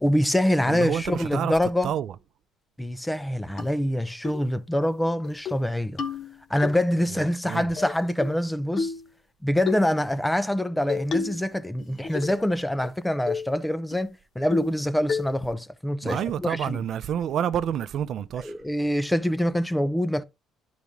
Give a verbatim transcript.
وبيسهل اللي عليا هو انت مش الشغل هتعرف بدرجة. تتطور. بيسهل عليا الشغل بدرجة مش طبيعية. انا بجد لسه لا لسه حد سا حد كان منزل بوست. بجد انا انا انا عايز حد يرد عليا. الناس دي ازاي كانت، احنا ازاي كنا ش... انا على فكرة انا اشتغلت جرافيك ديزاين من قبل وجود الذكاء الاصطناعي ده خالص، ما ايوه طبعا ألفين وتسعة عشر من ألفين وانا برضو من ألفين وتمنتاشر. إيه، شات جي بي تي ما كانش موجود. ما